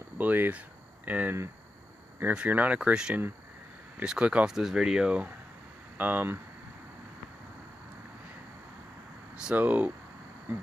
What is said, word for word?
believe, and or if you're not a Christian, just click off this video. Um, so